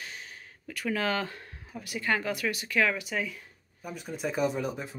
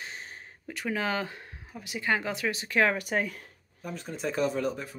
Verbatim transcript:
which we know obviously can't go through security. I'm just going to take over a little bit from